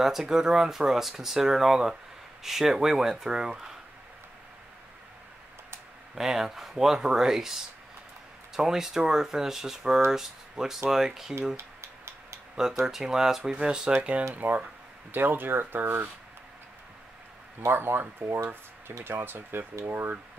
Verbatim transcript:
That's a good run for us considering all the shit we went through. Man, what a race. Tony Stewart finishes first. Looks like he led thirteen last. We finished second. Mark Dale Jarrett third. Mark Martin fourth. Jimmy Johnson fifth. Ward